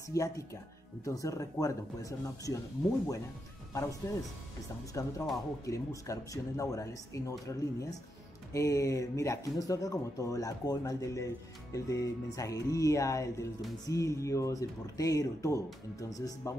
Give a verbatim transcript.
asiática. Entonces recuerden, puede ser una opción muy buena para ustedes que están buscando trabajo o quieren buscar opciones laborales en otras líneas. Eh, mira, aquí nos toca como todo, la colma, el de, el de mensajería, el de los domicilios, el portero, todo. Entonces vamos